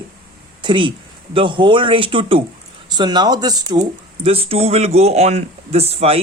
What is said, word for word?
three, the whole raised to two. So now this two, this two will go on this five.